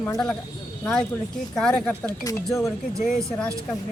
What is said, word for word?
మండల నాయకులకి, కార్యకర్తలకి, ఉద్యోగులకి జేఏసీ రాష్ట్ర కమిటీ